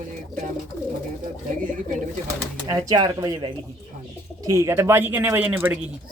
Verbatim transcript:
ਵਜੇ ਟਾਈਮ ਮਗੇ ਤਾਂ ਬਹਿ ਗਈ ਸੀ ਪਿੰਡ ਵਿੱਚ ਖੜ ਗਈ ਐ ਚਾਰ ਵਜੇ ਬਹਿ ਗਈ ਸੀ ਹਾਂਜੀ ਠੀਕ ਹੈ ਤੇ ਬਾਜੀ ਕਿੰਨੇ ਵਜੇ ਨਿਬੜ ਗਈ ਸੀ